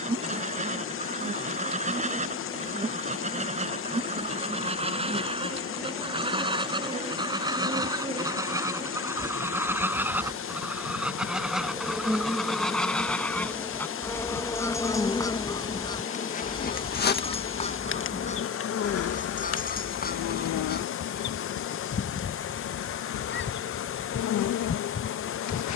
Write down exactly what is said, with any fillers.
(no speech)